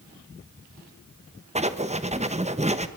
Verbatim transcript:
(no speech)